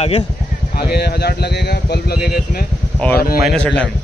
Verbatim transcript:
आगे आगे हजार लगेगा, बल्ब लगेगा इसमें और, और माइनस हेडलैम्प।